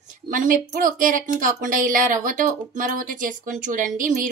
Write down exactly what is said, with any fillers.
మనం ఎప్పుడు ఒకే రకం కాకుండా ఇలా రవ్వతో ఉప్మా రవ్వతో చేసుకొని చూడండి. మీరు